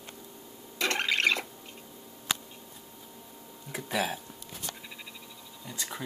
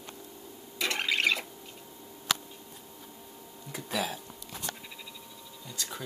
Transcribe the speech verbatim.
Look at that. It's crazy.